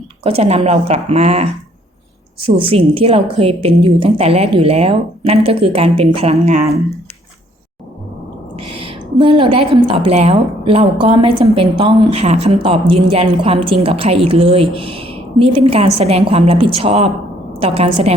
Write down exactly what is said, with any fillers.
ก็จะนำเรากลับมาสู่สิ่งที่เราเคยเป็นอยู่ตั้งแต่แรกอยู่แล้วนั่นก็คือการเป็นพลังงานเมื่อเราได้คำตอบแล้วเราก็ไม่จำเป็นต้องหาคำตอบยืนยันความจริงกับใครอีกเลยนี่เป็นการแสดงความรับผิดชอบต่อการแสดง